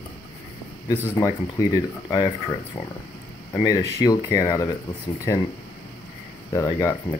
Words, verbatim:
This is my completed I F transformer. I made a shield can out of it with some tin that I got from the